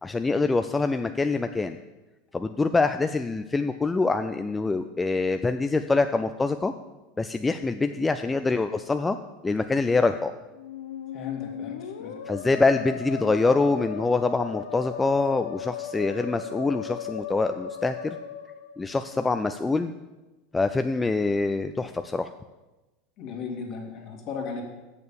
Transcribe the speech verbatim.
عشان يقدر يوصلها من مكان لمكان. فبتدور بقى احداث الفيلم كله عن انه آه، فان ديزل طالع كمرتزقه، بس بيحمي البنت دي عشان يقدر يوصلها للمكان اللي هي رايحاه. فهمتك فهمت فكرتك. فازاي بقى البنت دي بتغيره من هو طبعا مرتزقه وشخص غير مسؤول وشخص متو... مستهتر لشخص طبعا مسؤول. ففيلم آه، تحفه بصراحه. جميل جدا، احنا هنتفرج عليه.